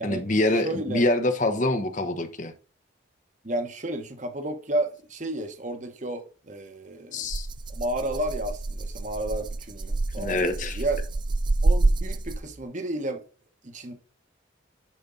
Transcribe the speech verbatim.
Hani bir yere bir Şöyle yerde fazla mı bu Kapadokya? yani şöyle düşün, Kapadokya şey ya, işte oradaki o e, mağaralar ya, aslında işte mağaralar bütünü doğal Evet. olduğu bir yer. Onun büyük bir kısmı biriyle için